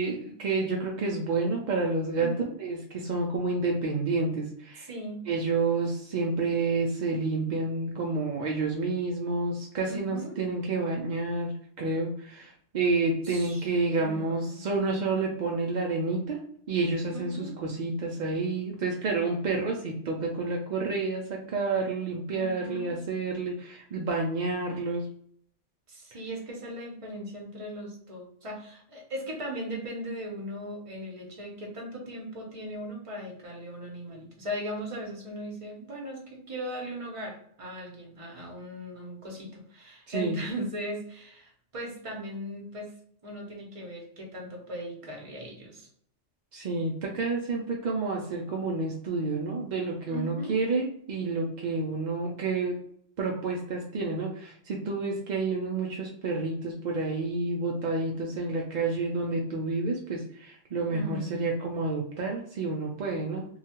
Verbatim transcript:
que yo creo que es bueno para los gatos Ujú. es que son como independientes. Sí, Ellos siempre se limpian como ellos mismos, casi no se ujú. tienen que bañar, creo. Eh, tienen que, digamos, Sí. solo, solo le ponen la arenita y ellos hacen sus Ujú, cositas ahí. Entonces, claro, un perro sí toca con la correa sacarle, limpiarle, ujú. hacerle, bañarlos. Sí, es que esa es la diferencia entre los dos. O sea, e- es que también depende de uno en el hecho de qué tanto tiempo tiene uno para dedicarle a un animalito. O sea, digamos, a veces uno dice, bueno, es que quiero darle un hogar a alguien, a, a un, a un cosito. Sí, Entonces, pues también, pues uno tiene que ver qué tanto puede dedicarle a ellos. sí, toca siempre como hacer como un estudio, ¿no? De lo que uno Ujú, quiere y lo que uno, qué propuestas tiene, ¿no? Si tú ves que hay unos muchos perritos por ahí botaditos en la calle donde tú vives, pues lo mejor mm. sería como adoptar si uno puede, ¿no?